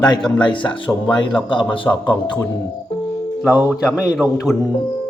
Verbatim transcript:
ได้กำไรสะสมไว้เราก็เอามาสอบกองทุนเราจะไม่ลงทุน